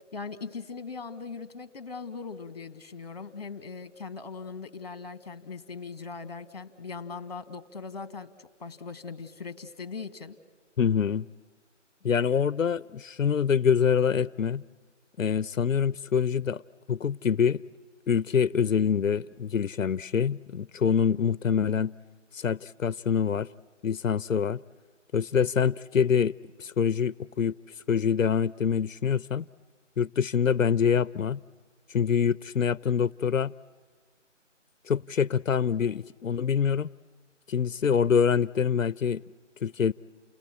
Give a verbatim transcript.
Yani ikisini bir anda yürütmek de biraz zor olur diye düşünüyorum. Hem e, kendi alanımda ilerlerken, mesleğimi icra ederken bir yandan da doktora zaten çok başlı başına bir süreç istediği için. Hı hı. Yani orada şunu da göz ardı etme. Ee, sanıyorum psikoloji de hukuk gibi ülke özelinde gelişen bir şey. Çoğunun muhtemelen sertifikasyonu var, lisansı var. Dolayısıyla sen Türkiye'de psikoloji okuyup psikolojiyi devam ettirmeyi düşünüyorsan yurt dışında bence yapma. Çünkü yurt dışında yaptığın doktora çok bir şey katar mı bir onu bilmiyorum. İkincisi orada öğrendiklerim belki Türkiye'de